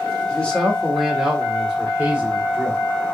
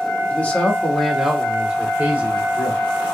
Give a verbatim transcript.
The south, the land outlines were hazy with drift.